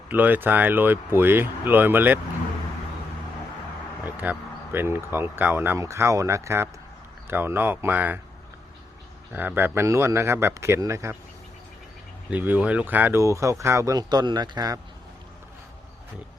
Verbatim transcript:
โรยทรายโรยปุ๋ยโรยเมล็ดนะครับเป็นของเก่านำเข้านะครับเก่านอกมาแบบแมนนวลนะครับแบบเข็นนะครับรีวิวให้ลูกค้าดูคร่าวๆเบื้องต้นนะครับ